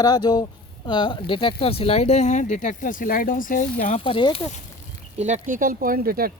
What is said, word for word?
हमारा जो डिटेक्टर स्लाइडें हैं, डिटेक्टर स्लाइडों से यहाँ पर एक इलेक्ट्रिकल पॉइंट डिटेक्टर